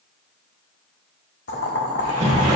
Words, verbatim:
(no speech)